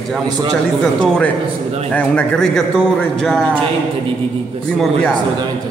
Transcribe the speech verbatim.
Siamo un socializzatore, eh, un aggregatore già primordiale.